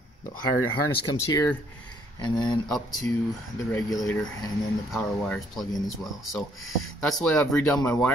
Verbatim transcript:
The harness comes here and then up to the regulator, and then the power wires plug in as well. So that's the way I've redone my wire.